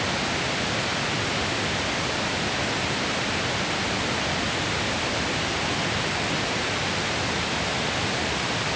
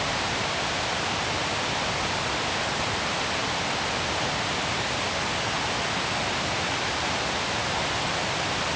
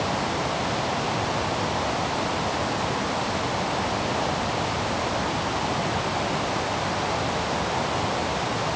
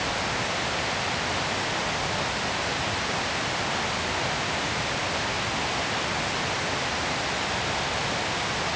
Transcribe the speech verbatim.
(no speech)